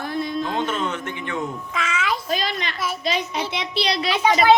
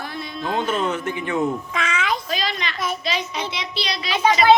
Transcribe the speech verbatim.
Ngomong terus, bikin yuk. Guys, oh iya nak, guys, hati-hati ya guys.